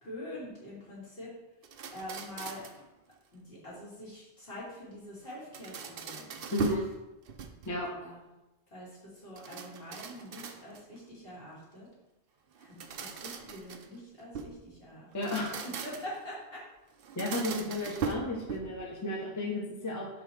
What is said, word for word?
föhnt im Prinzip, äh, mal die, also sich Zeit für diese Self-Care zu nehmen. Ja. Weil es wird so allgemein nicht als wichtig erachtet. Das wird nicht als wichtig erachtet. Ja. Ja, was ich total erstaunlich finde, weil ich mir einfach denke, das ist ja auch